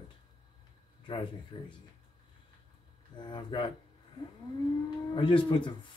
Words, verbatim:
It drives me crazy. Uh, I've got, I just put the